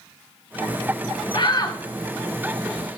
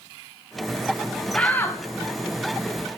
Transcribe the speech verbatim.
(no speech)